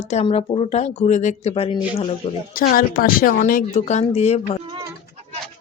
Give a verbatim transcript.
আমরা পুরোটা ঘুরে দেখতে পারিনি ভালো করে। চারপাশে অনেক দোকান দিয়ে ভরা।